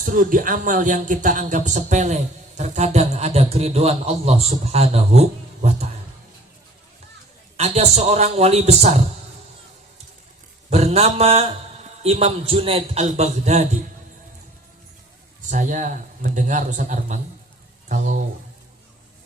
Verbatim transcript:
Justru di amal yang kita anggap sepele terkadang ada keridhaan Allah Subhanahu wa ta'ala. Ada seorang wali besar bernama Imam Junaid Al-Baghdadi. Saya mendengar Ustaz Arman, kalau